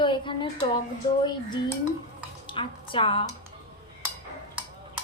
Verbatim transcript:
তো এখানে টক দই, ডিম আর চা।